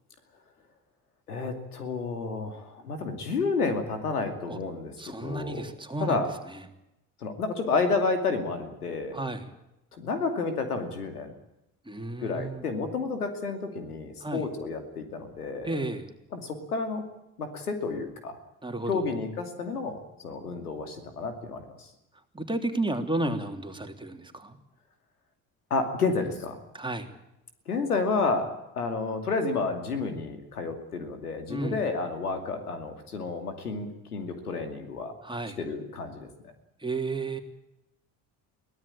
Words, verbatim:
えっと、ま、多分じゅうねんは経たないとあ、思うんですけそんなにでど、すそうなんですただ、ね。その、なんかちょっと間が空いたりもあるんで、はい。ちょ長く見たら多分じゅうねんうーぐらい。で、ん。もともと学生の時にスはい。ポーツをやっていたので、ええええ。多分そっからの、ま、癖というか、なるほど。競技に生かすためのその運動はしてたかなっていうのはあります。具体的にはどのような運動をされてるんですか？あ、現在ですか？はい。現在は、あの、とりあえず今はジムに通ってるので、ジムうん。であの、ワークアあの、普通の、ま、筋筋力トレーニングははい。してる感じですね。ええ。